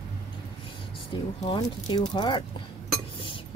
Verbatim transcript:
Still hot, still hot.